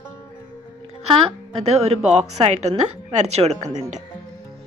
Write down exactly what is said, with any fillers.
ആ അത് ഒരു ബോക്സ് ആയിട്ടൊന്ന് വരച്ചു കൊടുക്കുന്നുണ്ട്.